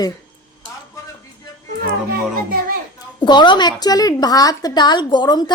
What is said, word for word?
গরম গরম গরম অ্যাকচুয়ালি ভাত ডাল গরম